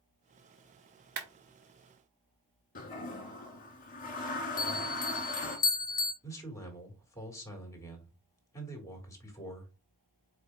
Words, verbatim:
Mister Lamel falls silent again, and they walk as before.